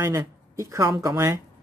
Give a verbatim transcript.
này nè, x không cộng a